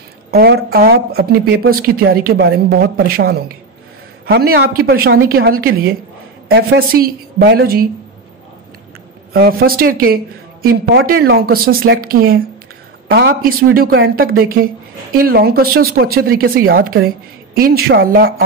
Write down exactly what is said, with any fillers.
और आप अपने पेपर्स की तैयारी के बारे में बहुत परेशान होंगे। हमने आपकी परेशानी के हल के लिए एफएससी बायोलॉजी फर्स्ट ईयर के इम्पॉर्टेंट लॉन्ग क्वेश्चन सेलेक्ट किए हैं। आप इस वीडियो को एंड तक देखें, इन लॉन्ग क्वेश्चंस को अच्छे तरीके से याद करें। इंशाअल्लाह